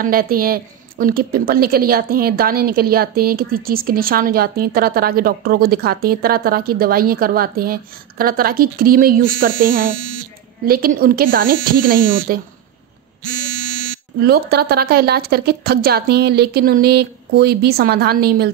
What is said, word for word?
रहते हैं, उनके पिंपल निकल जाते हैं, दाने निकल जाते हैं, किसी चीज़ के निशान हो जाते हैं, तरह तरह के डॉक्टरों को दिखाते हैं, तरह तरह की दवाइयाँ करवाते हैं, तरह तरह की क्रीमें यूज़ करते हैं, लेकिन उनके दाने ठीक नहीं होते। लोग तरह तरह का इलाज करके थक जाते हैं, लेकिन उन्हें कोई भी समाधान नहीं मिलता।